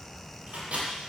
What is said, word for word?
(no speech)